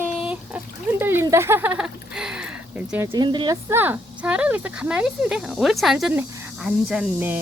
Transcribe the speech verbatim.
아, 흔들린다. 멸치 멸치 흔들렸어? 잘하고 있어. 가만히 있으면 돼. 옳지, 앉았네. 앉았네.